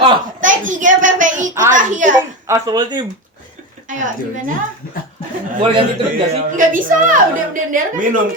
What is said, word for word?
Oh. Type I G P P I kita ya. Astagfirullahaladzim. Ayo gimana? Boleh ganti terus gak sih? Gak bisa, udah udah udah. Minum